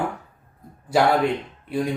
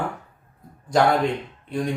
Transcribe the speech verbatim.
জানাবেন। ইউনিভার্স